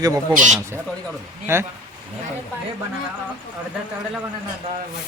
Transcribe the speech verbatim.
કે પપ્પો બનાવશે હે